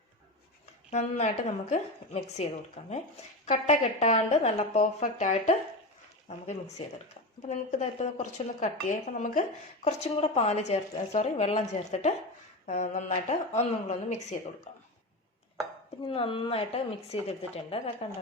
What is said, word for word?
നന്നായിട്ട് നമുക്ക് മിക്സ് ചെയ്ത് കൊടുക്കാമേ. കട്ട കെട്ടാണ്ട് നല്ല പെർഫെക്റ്റ് ആയിട്ട് നമുക്ക് മിക്സ് ചെയ്തെടുക്കാം. അപ്പോൾ നിങ്ങൾക്ക് ഇതായിട്ട് കുറച്ചൊന്ന് കട്ട് ചെയ്യാം. അപ്പോൾ നമുക്ക് കുറച്ചും കൂടെ പാല് ചേർത്ത് സോറി വെള്ളം ചേർത്തിട്ട് നന്നായിട്ട് ഒന്നും കൂടെ ഒന്ന് മിക്സ് ചെയ്ത് കൊടുക്കാം. പിന്നെ നന്നായിട്ട് മിക്സ് ചെയ്തെടുത്തിട്ടുണ്ട്. അതൊക്കെ